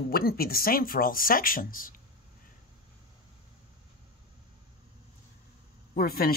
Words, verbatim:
It wouldn't be the same for all sections. We're finished.